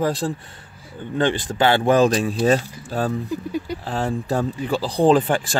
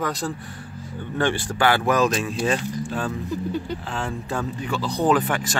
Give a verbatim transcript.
person. Notice the bad welding here, um, and um, you've got the Hall effect sound.